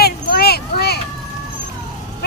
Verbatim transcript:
Go ahead, go ahead.